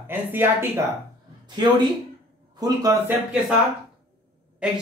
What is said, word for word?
NCERT का theory full concept के साथ